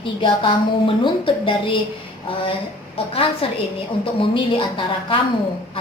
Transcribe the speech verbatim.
Ketika kamu menuntut dari uh, kanser ini untuk memilih antara kamu